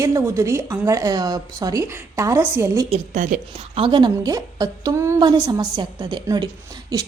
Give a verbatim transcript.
ಉದುರಿ ಅಂಗಳ ಸಾರಿ ಟಾರಸಿಯಲ್ಲಿ ಇರ್ತದೆ. ಆಗ ನಮಗೆ ತುಂಬಾ ಸಮಸ್ಯೆ ಆಗ್ತದೆ ನೋಡಿ. ಇಷ್ಟು